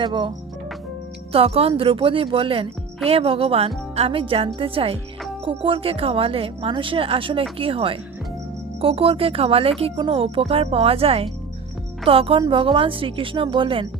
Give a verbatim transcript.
দেব। তখন দ্রৌপদী বললেন, হে ভগবান, আমি জানতে চাই কুকুরকে খাওয়ালে মানুষের আসলে কি হয়? কুকুরকে খাওয়ালে কি কোনো উপকার পাওয়া যায়? তখন ভগবান শ্রীকৃষ্ণ বললেন,